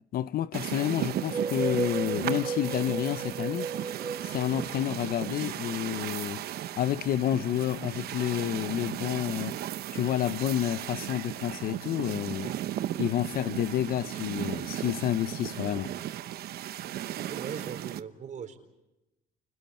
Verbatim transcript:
Donc moi personnellement, je pense que même s'il gagne rien cette année, c'est un entraîneur à garder et avec les bons joueurs, avec le, le bon, euh, tu vois, la bonne façon de penser et tout, euh, ils vont faire des dégâts si, s'ils s'investissent vraiment. Ouais, donc, euh, هو